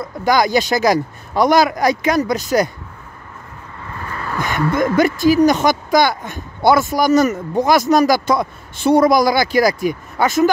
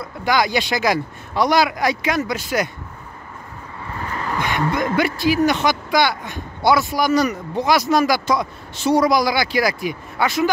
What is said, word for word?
да яшәгән. Алар әйткән берсе. Бер тиенне хатта арысланның бугазынан да суырып алырга кирәк ди. А шунда